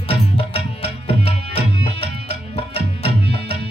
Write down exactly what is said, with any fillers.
(no speech)